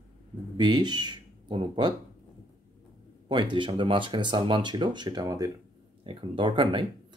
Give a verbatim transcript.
বিশ অনুপাত পঁয়ত্রিশ। আমাদের মাঝখানে সালমান ছিল, সেটা আমাদের এখন দরকার নাই।